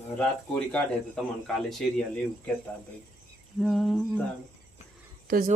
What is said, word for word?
રાત કોરી કાઢે તો તમને કાલે શેરિયા લેવું કેતા ભાઈ. તો